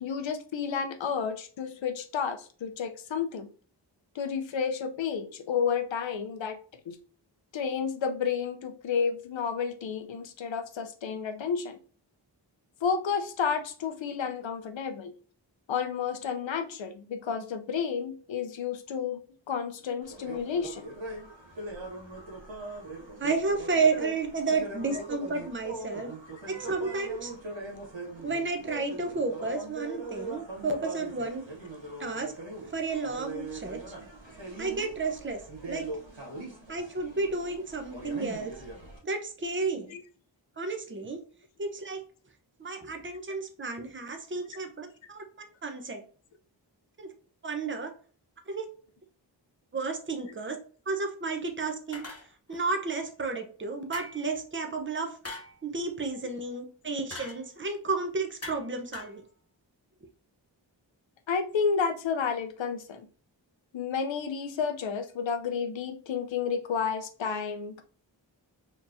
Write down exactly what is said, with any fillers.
You just feel an urge to switch tasks, to check something, to refresh a page. Over time, that trains the brain to crave novelty instead of sustained attention. Focus starts to feel uncomfortable, almost unnatural, because the brain is used to constant stimulation. I have felt that discomfort myself. Like sometimes when I try to focus one thing, focus on one task for a long stretch, I get restless. Like I should be doing something else. That's scary. Honestly, it's like my attention span has reshaped without my consent. I wonder, are we worse thinkers because of multitasking? Not less productive, but less capable of deep reasoning, patience, and complex problem solving. I think that's a valid concern. Many researchers would agree deep thinking requires time,